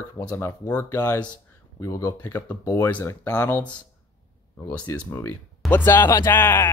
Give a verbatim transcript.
Once I'm off work, guys, we will go pick up the boys at McDonald's. We'll go see this movie. What's up, Hunter?